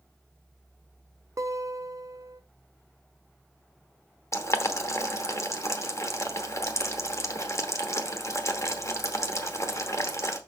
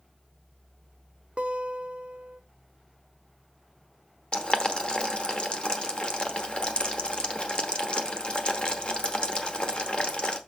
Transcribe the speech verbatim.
(no speech)